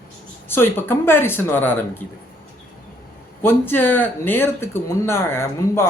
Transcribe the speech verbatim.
So இப்போ comparison வர ஆரம்பிக்குது. கொஞ்ச நேரத்துக்கு முன்னாக முன்பாக